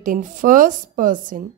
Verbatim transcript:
in first person